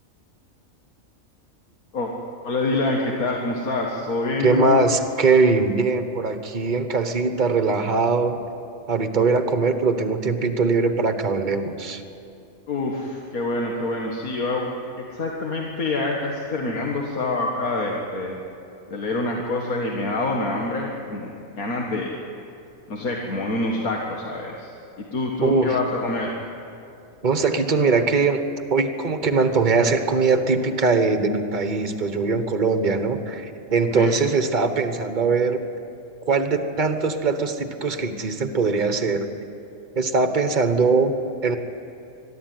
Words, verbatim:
Oh, hola Dylan, ¿qué tal? ¿Cómo estás? ¿Todo ¿Qué bien? más, Kevin? Bien, por aquí en casita, relajado. Ahorita voy a ir a comer, pero tengo un tiempito libre para que hablemos. Uf, qué bueno, qué bueno. Sí, yo exactamente ya casi terminando, estaba acá de, de- de leer unas cosas y me ha dado una hambre, como ganas de, no sé, como de unos tacos, ¿sabes? ¿Y tú, tú qué Uf, vas a comer? unos taquitos, mira que hoy como que me antojé de hacer comida típica de, de mi país, pues yo vivo en Colombia, ¿no? Entonces Sí. estaba pensando a ver cuál de tantos platos típicos que existen podría ser. Estaba pensando en